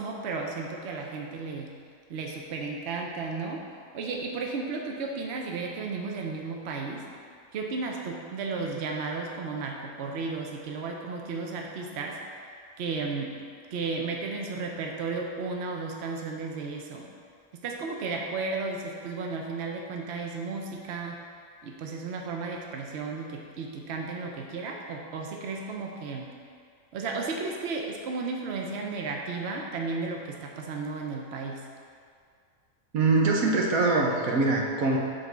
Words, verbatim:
mismo, pero siento que a la gente le, le súper encanta, ¿no? Oye, y por ejemplo, ¿tú qué opinas? Digo, ya que venimos del mismo país, ¿qué opinas tú de los llamados como narcocorridos y que luego hay como que unos artistas que, que meten en su repertorio una o dos canciones de eso? ¿Estás como que de acuerdo? Dices, pues bueno, al final de cuentas es música y pues es una forma de expresión y que, y que canten lo que quieran, o, o si crees como que, o sea, o si crees que es como una influencia negativa también de lo que está pasando en el país. Mm, yo siempre he estado, pero mira, con